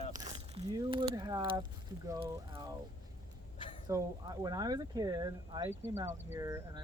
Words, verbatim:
You would have to go out. So I, when I was a kid, I came out here and I